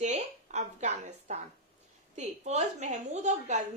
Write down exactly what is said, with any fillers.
से Afghanistan. See, first Mahmud of Ghazni